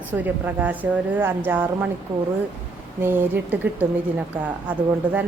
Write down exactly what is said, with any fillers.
സൂര്യപ്രകാശം ഒരു അഞ്ചാറ് മണിക്കൂർ നേരിട്ട് കിട്ടും ഇതിനൊക്കെ. അതുകൊണ്ട് തന്നെ